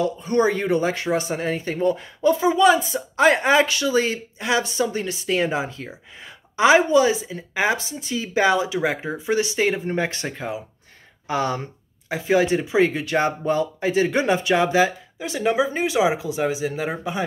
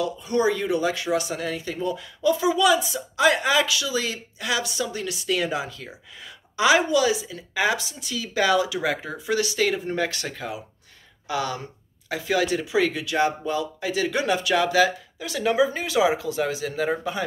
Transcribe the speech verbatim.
Who are you to lecture us on anything? Well, well, for once, I actually have something to stand on here. I was an absentee ballot director for the state of New Mexico. Um, I feel I did a pretty good job. Well, I did a good enough job that there's a number of news articles I was in that are behind me.